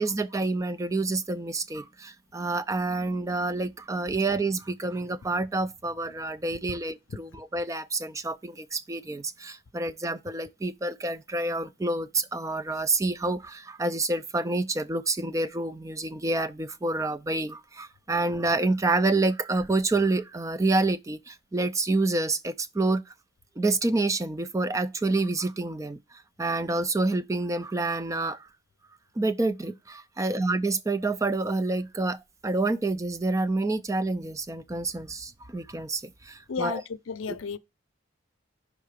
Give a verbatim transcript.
is the time and reduces the mistake. Uh, and uh, like uh, A R is becoming a part of our uh, daily life through mobile apps and shopping experience. For example, like people can try on clothes or uh, see how, as you said, furniture looks in their room using A R before uh, buying. And uh, in travel, like uh, virtual uh, reality lets users explore destination before actually visiting them, and also helping them plan uh, better trip. Uh, uh, despite of ad- uh, like uh, advantages, there are many challenges and concerns, we can say. Uh, Yeah, I totally agree.